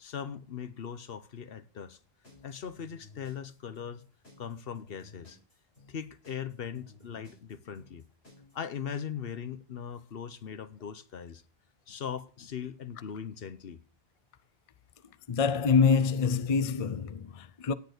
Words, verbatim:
Some may glow softly at dusk. Astrophysics tell us colors come from gases. Thick air bends light differently. I imagine wearing uh, clothes made of those skies, soft, sealed, and glowing gently. That image is peaceful.